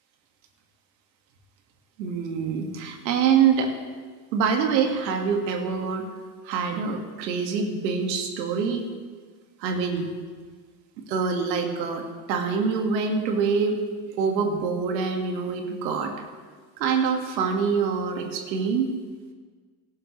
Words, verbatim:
Hmm. And by the way, have you ever had a crazy binge story? I mean, uh, like a time you went way overboard and you know it got kind of funny or extreme.